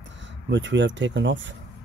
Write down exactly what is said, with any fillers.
which we have taken off.